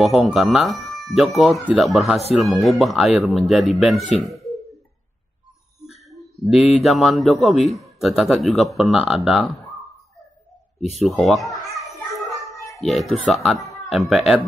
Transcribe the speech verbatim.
bohong karena Joko tidak berhasil mengubah air menjadi bensin. Di zaman Jokowi tercatat juga pernah ada isu hoaks, yaitu saat M P R